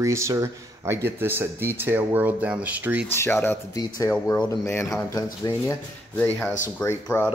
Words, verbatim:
greaser. I get this at Detail World down the street. Shout out to Detail World in Manheim, Pennsylvania. They have some great products.